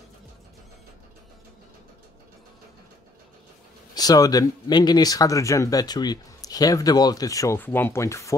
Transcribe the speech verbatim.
So the manganese hydrogen battery have the voltage of one point four